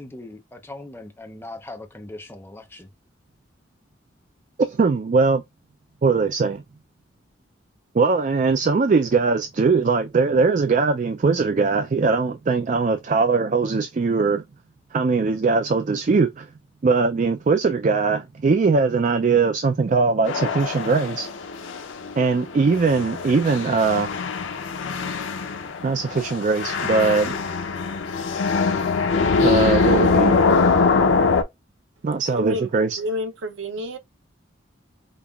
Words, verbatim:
the atonement and not have a conditional election? Well, what are they saying? Well, and some of these guys do. Like there, there's a guy, the Inquisitor guy. He, I don't think I don't know if Tyler holds this view or how many of these guys hold this view, but the Inquisitor guy, he has an idea of something called like sufficient grace, and even even uh, not sufficient grace, but uh, not salvation grace. You mean prevenient?